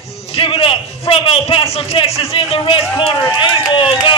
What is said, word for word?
Give it up from El Paso, Texas, in the red corner, Abel.